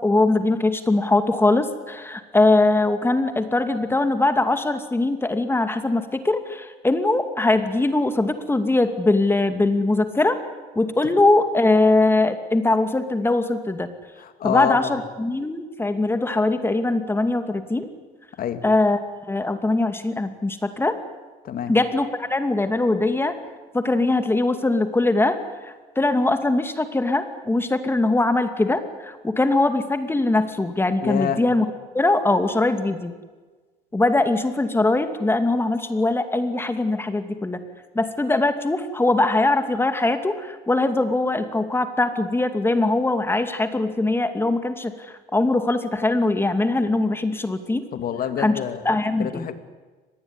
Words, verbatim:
وهو دي ما كانتش طموحاته خالص. آآ وكان الtarget بتاعه إنه بعد عشر سنين تقريبًا على حسب ما أفتكر، إنه هتيجي له صديقته ديّة بال بالمذكرة وتقول له آآ أنت وصلت لده ووصلت لده. فبعد عشر آه. سنين في عيد ميلاده حوالي تقريبًا تمانية وتلاتين أيوه. آآ أو تمانية وعشرين أنا مش فاكرة، تمام. جات له فعلًا وجايبة له هدية، فاكرة إن هي هتلاقيه وصل لكل ده، طلع إن هو أصلًا مش فاكرها ومش فاكر إن هو عمل كده، وكان هو بيسجل لنفسه، يعني كان ياه! مدّيها المذكرة آه وشرايط فيديو، وبدأ يشوف الشرايط ولقى إن هو ما عملش ولا أي حاجة من الحاجات دي كلها، بس تبدأ بقى تشوف هو بقى هيعرف يغيّر حياته والّا هيفضل جوّه القوقعة بتاعته ديّة وزي ما هو وعايش حياته الروتينية اللي هو ما كانش عمره خالص يتخيل إنه يعملها لإنه ما بيحبش الروتين. طب والله بجد هنشوف بقى هيعمل فكرته إيه. حلوة.